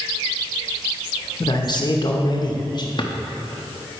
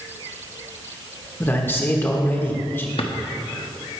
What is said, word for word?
But I've saved all my energy.